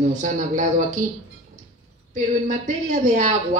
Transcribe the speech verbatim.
nos han hablado aquí. Pero en materia de agua,